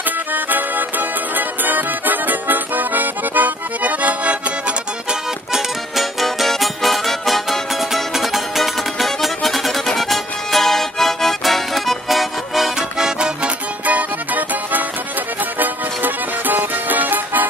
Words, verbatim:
(no speech)